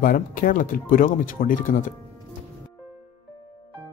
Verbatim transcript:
വ്യാപാരം കേരളത്തിൽ പുരോഗമിച്ചുകൊണ്ടിരിക്കുന്നത്.